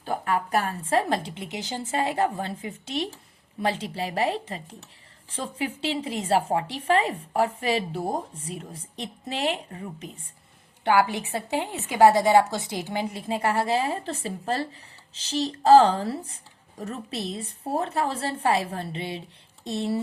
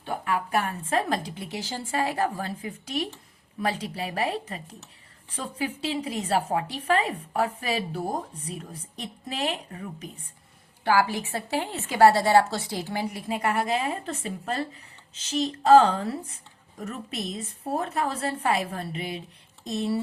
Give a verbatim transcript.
तो आपका answer multiplication से आएगा one fifty multiply by thirty. So fifteen three जा फोर्टी फाइव और फिर दो जीरोस, इतने रुपीज। तो आप लिख सकते हैं। इसके बाद अगर आपको स्टेटमेंट लिखने कहा गया है तो simple she earns rupees four thousand five hundred in